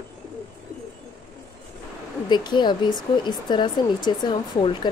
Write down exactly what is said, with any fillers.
देखिए अभी इसको इस तरह से नीचे से हम फोल्ड कर